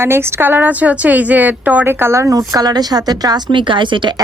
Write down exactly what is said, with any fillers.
Next colour আছে হচ্ছে এই যে টরে কালার, নুট কালারের সাথে। ট্রাস্ট মি গাইস, এটা